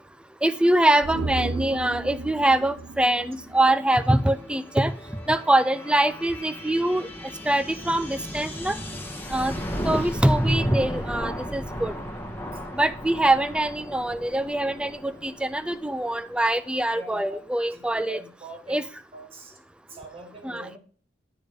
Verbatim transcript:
If you have a many uh, if you have a friends or have a good teacher, the college life is, if you study from distance na, uh, so we so we they, uh, this is good. But we haven't any knowledge or we haven't any good teacher na, to do want why we are going, going college. If uh,